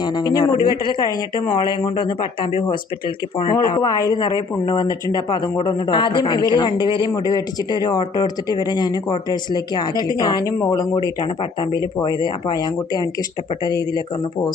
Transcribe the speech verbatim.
പിന്നെ മുടിവെട്ടൽ കഴിഞ്ഞിട്ട് മോളെയും കൊണ്ട് ഒന്ന് പട്ടാമ്പി ഹോസ്പിറ്റലിലേക്ക് പോകണം. മോൾക്ക് വായിൽ നിറയെ പുണ്ണ് വന്നിട്ടുണ്ട്. അപ്പോൾ അതും കൂടെ ഒന്ന് ആദ്യം ഇവർ രണ്ടുപേരെയും മുടി വെട്ടിച്ചിട്ട് ഒരു ഓട്ടോ എടുത്തിട്ട് ഇവരെ ഞാൻ ക്വാർട്ടേഴ്സിലേക്ക് ആക്കിയിട്ട് ഞാനും മോളും കൂടിയിട്ടാണ് പട്ടാമ്പിയിൽ പോയത്. അപ്പോൾ അയാൻകുട്ടി അവനക്ക് ഇഷ്ടപ്പെട്ട രീതിയിലൊക്കെ ഒന്ന് പോസ്